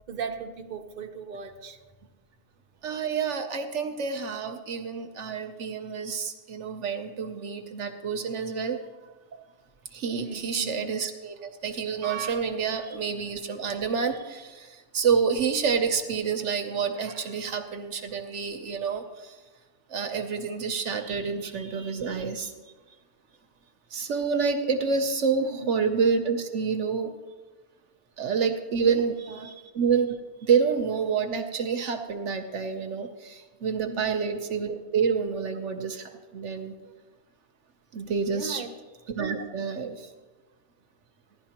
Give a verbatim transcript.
So that would be hopeful to watch. Uh, yeah, I think they have. Even our P M is, you know, went to meet that person as well. He he shared his experience. Like he was not from India, maybe he's from Andaman. So he shared experience like what actually happened suddenly. You know, uh, everything just shattered in front of his eyes. So like it was so horrible to see. You know, uh, like even even they don't know what actually happened that time. You know, even the pilots, even they don't know like what just happened, and they just Yeah, lost their life.